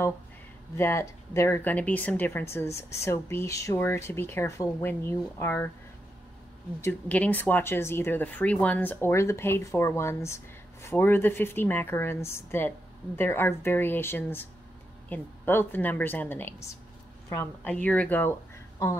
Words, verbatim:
that there are going to be some differences, so be sure to be careful when you are do, getting swatches, either the free ones or the paid for ones for the fifty macarons, that there are variations in both the numbers and the names from a year ago on.